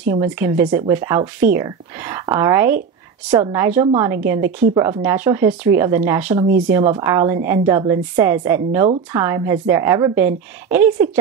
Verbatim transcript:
humans can visit without fear. All right. So Nigel Monaghan, the keeper of natural history of the National Museum of Ireland in Dublin, says at no time has there ever been any suggestion